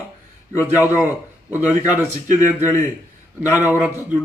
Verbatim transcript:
ಇವತ್ತು ಯಾವುದೋ ಒಂದು ಅಧಿಕಾರ ಸಿಕ್ಕಿದೆ ಅಂತೇಳಿ ನಾನು ಅವರ ಹತ್ರ ದುಡ್ಡು